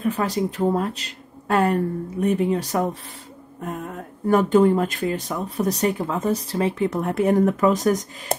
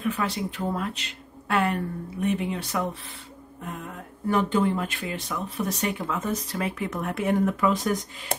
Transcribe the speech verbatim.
sacrificing too much and leaving yourself, uh, not doing much for yourself for the sake of others to make people happy. And in the process,